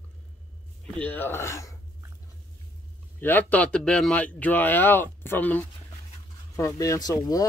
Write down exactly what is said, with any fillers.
Yeah. Yeah, I thought the bend might dry out from the from it being so warm.